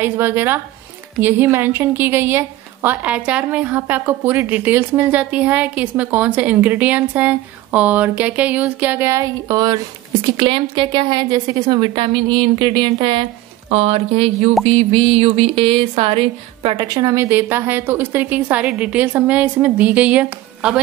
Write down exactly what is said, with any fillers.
Price वगैरह यही mention की गई है। और एचआर में यहाँ पे आपको पूरी डिटेल्स मिल जाती है कि इसमें कौन से इंग्रेडिएंट्स हैं और क्या क्या यूज़ किया गया है और इसकी क्लेम्स क्या क्या है, जैसे कि इसमें विटामिन ई इंग्रेडिएंट है और यह यूवी वी यूवी ए सारे प्रोटेक्शन हमें देता है। तो इस तरीके की सारी डिटेल्स हमें इसमें दी गई है। अब